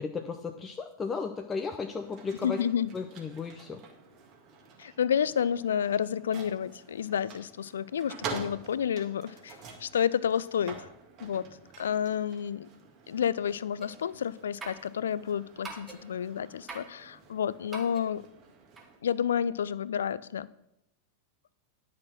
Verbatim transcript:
Это просто пришла, сказала такая: "Я хочу опубликовать твою книгу", и всё. Ну, конечно, нужно разрекламировать издательству свою книгу, чтобы они вот поняли, в что это того стоит. Вот. Ам, для этого еще можно спонсоров поискать, которые будут платить за твое издательство. Вот, но я думаю, они тоже выбирают, да.